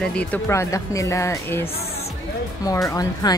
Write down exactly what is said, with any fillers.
Dito product nila is more on honey.